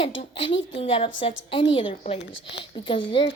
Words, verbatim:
can't do anything that upsets any other players because they're